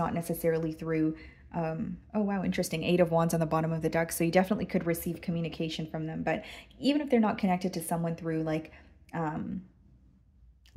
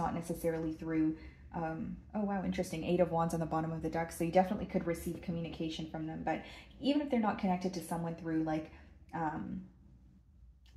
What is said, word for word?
not necessarily through, um, oh wow, interesting, Eight of Wands on the bottom of the deck. So you definitely could receive communication from them. But even if they're not connected to someone through like, um,